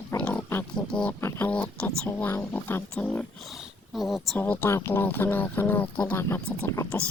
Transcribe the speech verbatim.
বলে বাকি দিয়ে পাখারি একটা ছবি আসবে, তার জন্য এই যে ছবিটা আঁকলো এখানে এখানে একে দেখাচ্ছে যে কত